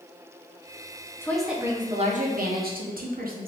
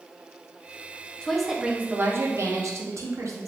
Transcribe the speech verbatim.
Choice that brings the larger advantage to the two-person